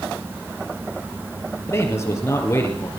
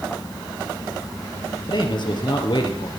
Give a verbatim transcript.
Amos was not waiting for him.